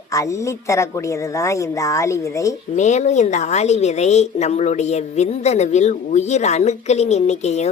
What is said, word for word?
அள்ளி தரக்கூடியது தான் இந்த ஆளி விதை. மேலும் இந்த ஆளி விதை நம்மளுடைய விந்தணுவில் உயிர் அணுக்களின் எண்ணிக்கையும்